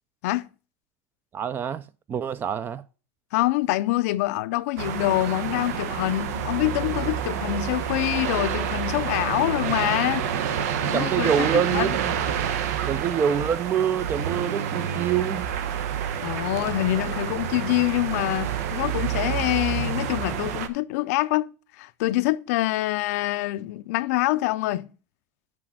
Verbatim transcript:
Hả? Sợ hả? Mưa sợ hả? Không, tại mưa thì mà đâu có dịu đồ mà ông ra ông chụp hình. Ông biết tính tôi thích chụp hình selfie rồi chụp hình sống ảo rồi mà. Cầm cái dù lên cầm cái dù lên mưa, trời mưa rất chiêu chiêu. Ôi, hình như đang phải cũng chiêu chiêu nhưng mà nó cũng sẽ, nói chung là tôi cũng thích ướt át lắm. Tôi chỉ thích uh, nắng ráo thôi ông ơi.